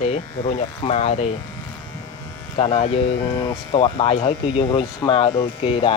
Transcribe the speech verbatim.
thế rồi nhặt mà đi cả là dương stọt đài hết cứ dương rồi mà đôi kia đã